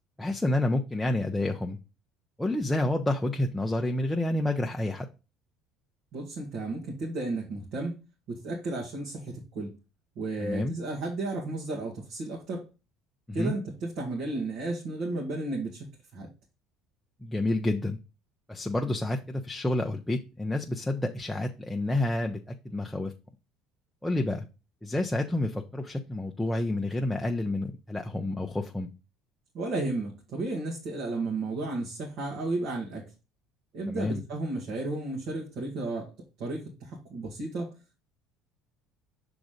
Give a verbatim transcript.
باحس إن أنا ممكن يعني أضايقهم. قُل لي إزاي أوضّح وجهة نظري من غير يعني ما أجرح أي حد؟ بُص، أنت ممكن تبدأ إنك مهتم وتتأكد عشان صحة الكل، تمام. وتسأل حد يعرف مصدر أو تفاصيل أكتر، كده اهم. أنت بتفتح مجال للنقاش من غير ما تبان إنك بتشكك في حد. جميل جدًا. بس برضه ساعات كده في الشغل أو البيت الناس بتصدّق إشاعات لإنها بتأكد مخاوفهم. قُل لي بقى، إزاي أساعدهم يفكّروا بشكل موضوعي من غير ما أقلل من قلقهم أو خوفهم؟ ولا يهمك، طبيعي الناس تقلق لمّا الموضوع عن الصحة أو يبقى عن الأكل. ابدأ تمام. بتفهم مشاعرهم وشارك طريقة طريقة تحقق بسيطة